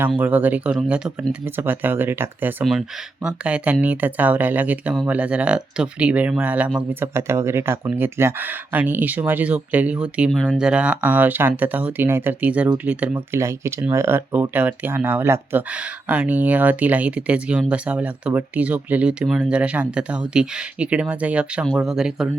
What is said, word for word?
आंघोळ वगैरे करून घ्या, तोपर्यंत मी चपात्या वगैरे टाकते असं म्हणून. मग काय त्यांनी त्याचं आवरायला घेतलं. मग मला जरा तो फ्री वेळ मिळाला, मग मी चपात्या वगैरे टाकून घेतल्या. आणि इशू माझी झोपलेली होती म्हणून जरा शांतता होती, नाहीतर ती जर उठली तर मग तिलाही किचनवर ओट्यावरती आणावं लागतं आणि तिलाही तिथेच घेऊन बसावं लागतं. बट ती झोपलेली होती म्हणून जरा शांतता होती. इकडे माझा यक्ष आंघोळ वगैरे करून